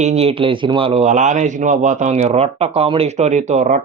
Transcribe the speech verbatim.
ఏం చేయట్లేదు సినిమాలు అలానే సినిమా పోతా ఉంది. రొట్ట కామెడీ స్టోరీతో రొట్ట